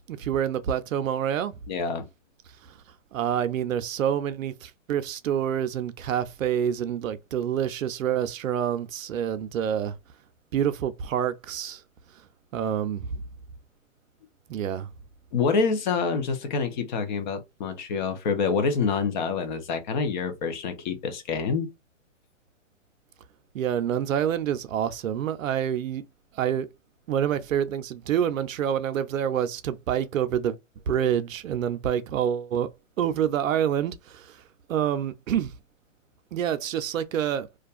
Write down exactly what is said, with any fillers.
If you were in the Plateau Montreal? Yeah. Uh, I mean, there's so many thrift stores and cafes and like delicious restaurants and uh, beautiful parks. Um, yeah. What is um just to kind of keep talking about Montreal for a bit? What is Nuns Island? Is that kind of your version of Key Biscayne? Yeah, Nuns Island is awesome. I I one of my favorite things to do in Montreal when I lived there was to bike over the bridge and then bike all over the island. Um, yeah, it's just like a